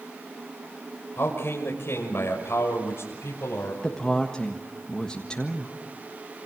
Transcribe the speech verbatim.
How came the king by a power which the people are... The parting was eternal.